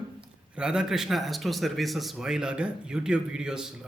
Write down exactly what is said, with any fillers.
Radhakrishna astro services வாயிலாக YouTube videos